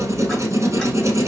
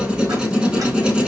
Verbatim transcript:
(no speech)